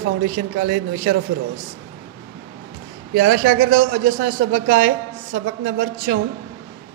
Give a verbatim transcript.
Foundation college Nowshahr Firoz. प्यारा शागिर्दो, अॼु असांजो सबक़ आहे सबक़ नंबर छह